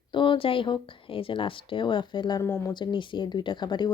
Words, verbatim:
তো যাই হোক, এই যে লাস্টে ওয়াফেল আর মোমোজের নিচে দুইটা খাবারই